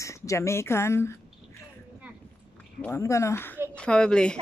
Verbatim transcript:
Jamaican. Well, I'm gonna probably